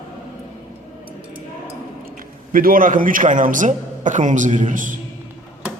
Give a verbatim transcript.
Ve doğru akım güç kaynağımıza akımımızı veriyoruz.